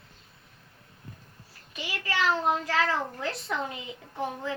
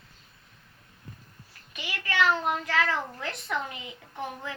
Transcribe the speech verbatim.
ဒီအပြောင်းကုန်ကြတော့ဝစ်စုံလေးအကုန်ဝစ်